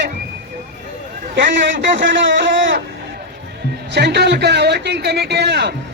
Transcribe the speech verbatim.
N Venkatesh ಅವರು central working ಕಮಿಟಿಯ